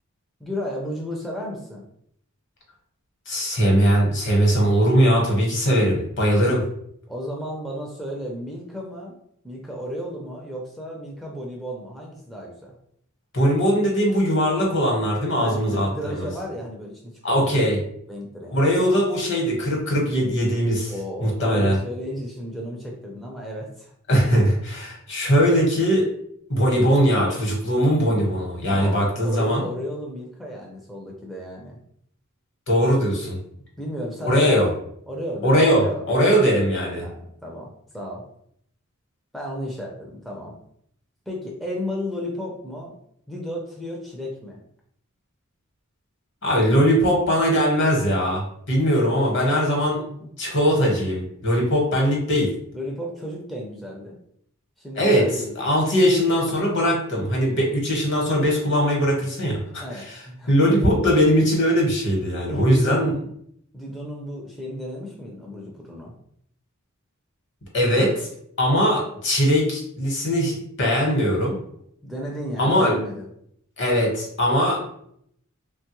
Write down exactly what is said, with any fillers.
Güray abur cubur sever misin? Sevmeyen, sevmesem olur mu ya? Tabii ki severim. Bayılırım. O zaman bana söyle, Milka mı? Milka Oreo'lu mu yoksa Milka Bonibon mu? Hangisi daha güzel? Bonibon dediğim bu yuvarlak olanlar değil mi Ha, ağzımıza kırık draje var attığımız? ya, hani böyle içinde Ah, çikolata oluyor. okey. Renkli renkli. Oreo da bu şeydi. Kırıp kırıp yedi- yediğimiz Oo, öyle muhtemelen. söyleyince şimdi canımı çektirdin ama evet. Şöyle ki Bonibon ya. Çocukluğumun Bonibonu. Yani Ama baktığın Oreo, zaman Oreo'lu Milka yani, soldaki de yani. doğru diyorsun. Bilmiyorum, sen söyle. Oreo. Oreo değil mi? Oreo. Oreo. Oreo derim yani. Ha, tamam, sağ ol. Ben onu işaretledim, tamam. Peki elmalı lollipop mu? Dido Trio çilek mi? Abi lollipop bana gelmez ya. Bilmiyorum ama ben her zaman çikolatacıyım. Lollipop benlik değil. Lollipop çocukken güzeldi. Şimdi güzel Evet, değil. altı yaşından sonra bıraktım. Hani üç yaşından sonra bez kullanmayı bırakırsın ya. Evet. Lollipop da benim için öyle bir şeydi yani. O Peki yüzden Dido'nun Dido'nun bu şeyini denemiş miydin, abur cuburunu? evet, ama çileklisini beğenmiyorum. Denedin yani, Ama beğenmedin. evet, ama